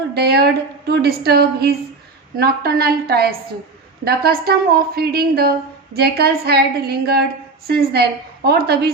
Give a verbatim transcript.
dared to disturb his nocturnal tryst. The custom of feeding the jackals had lingered since then. और तभी